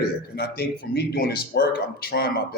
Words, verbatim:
And I think for me doing this work, I'm trying my best.